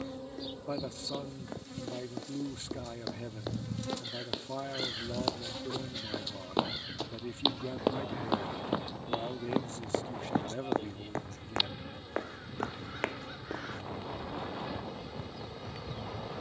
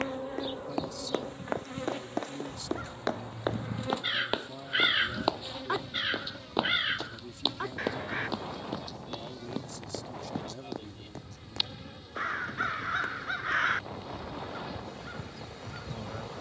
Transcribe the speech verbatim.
by the sun, and by the blue sky of heaven, and by the fire of love that burns in our heart, that if ye can turn away, without angels you shall never behold him again.